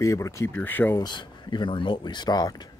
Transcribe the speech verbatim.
be able to keep your shelves even remotely stocked.